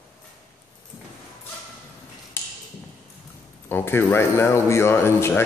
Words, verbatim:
Okay, right now we are in Jack